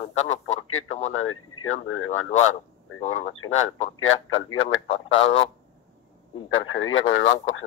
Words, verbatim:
preguntarnos por qué tomó la decisión de devaluar el gobierno nacional, por qué hasta el viernes pasado intercedía con el Banco Central